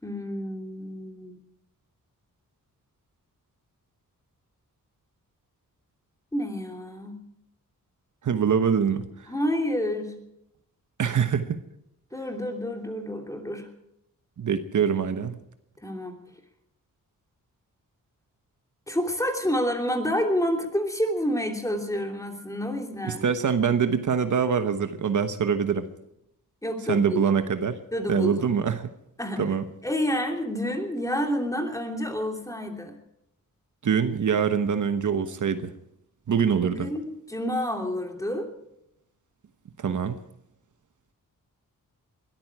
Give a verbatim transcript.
Hımm. Ne ya? Bulamadın mı? Hayır. Dur, dur, dur, dur, dur, dur, dur. Bekliyorum hala. Tamam. Çok saçmalarıma daha mantıklı bir şey bulmaya çalışıyorum aslında o yüzden. İstersen bende bir tane daha var hazır. O ben sorabilirim. Yok Sen dur de bulana buldum. kadar. Dur dur E, buldun mu? buldum. Tamam. Eğer dün yarından önce olsaydı. Dün yarından önce olsaydı. Bugün olurdu. Bugün cuma olurdu. Tamam.